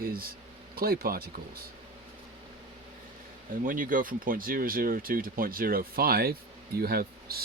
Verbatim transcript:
is clay particles. And when you go from zero point zero zero two to zero point zero five, you have